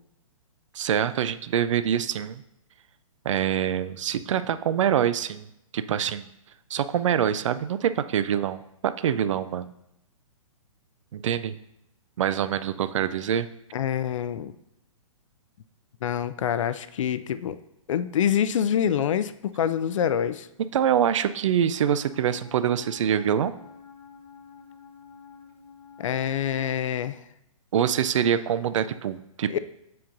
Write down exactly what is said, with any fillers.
certo, a gente deveria sim é, se tratar como herói, sim. Tipo assim, só como herói, sabe? Não tem pra que vilão. Pra que vilão, mano? Entende? Mais ou menos o que eu quero dizer? É, não, cara, acho que, tipo, existem os vilões por causa dos heróis. Então eu acho que se você tivesse um poder, você seria vilão? É, Ou você seria como o Deadpool? Tipo,